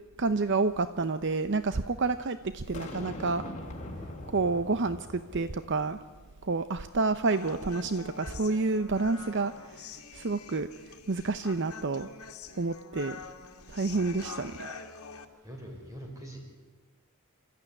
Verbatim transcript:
感じが多かったので、なんかそこから帰ってきてなかなかこうご飯作ってとかこうアフターファイブを楽しむとか、そういうバランスがすごく難しいなと思って大変でしたね。夜夜くじ